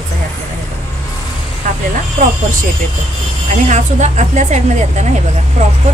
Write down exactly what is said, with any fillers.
आहे आपल्याला हे बघा, हा आपल्याला प्रॉपर शेप येतो. आणि हा सुद्धा आतल्या साईडमध्ये येताना हे बघा प्रॉपर